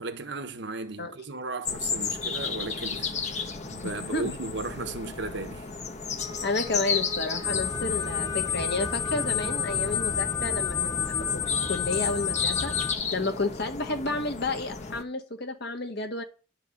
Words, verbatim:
ولكن انا مش من النوعيه دي، آه. كذا مره اقع في نفس المشكله ولكن ب- بغلط وبروح نفس المشكله تاني. انا كمان الصراحه نفس الفكره، يعني انا فاكره زمان ايام المذاكره لما كان لما كنت في الكليه او المدرسه، لما كنت ساعات بحب اعمل بقى ايه اتحمس وكده فاعمل جدول